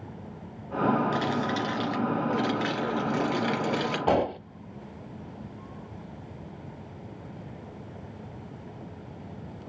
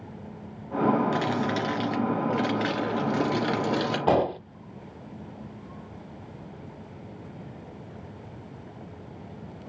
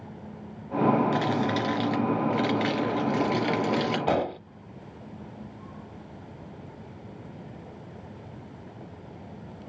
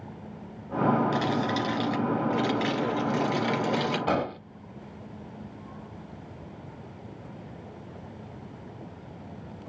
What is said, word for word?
(no speech)